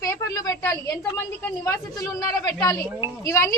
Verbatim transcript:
పేపర్లు పెట్టాలి, ఎంత మంది ఇక్కడ నివాసితులు ఉన్నారో పెట్టాలి. ఇవన్నీ